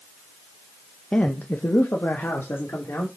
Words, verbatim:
And if the roof of our house doesn't come down,